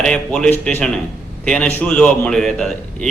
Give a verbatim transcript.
police સ્ટેશને તેને શું જવાબ મળી રહેતા